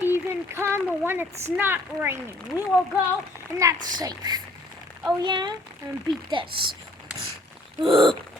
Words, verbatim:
even come when it's not raining. We will go, and that's safe. Oh yeah? And beat this. Ugh.